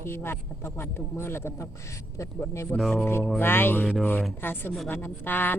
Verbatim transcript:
ที่วัดก็ต้องวันทุกมื้อแล้วก็ต้องจดบทในบทบันทึกไว้ถ้าสมมติว่าน้ำตาล